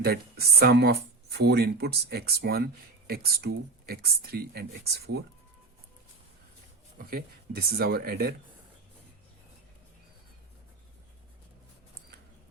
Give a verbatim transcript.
that sum of four inputs x one, x two, x three and x four. Okay, this is our adder.